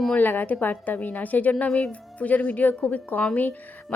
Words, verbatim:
মন লাগাতে পারতামই না। সেই জন্য আমি পুজোর ভিডিও খুবই কমই